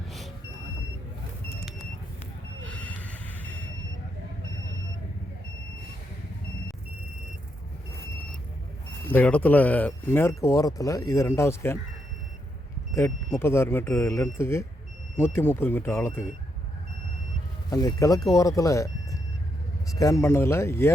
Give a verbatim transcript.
இந்த இடத்துல மேற்கு ஓரத்தில் இது ரெண்டாவது ஸ்கேன் தேர்ட் முப்பத்தாறு மீட்ரு லென்த்துக்கு நூற்றி முப்பது மீட்ரு ஆழத்துக்கு. அங்கே கிழக்கு ஓரத்தில் ஸ்கேன் பண்ணதில் ஏ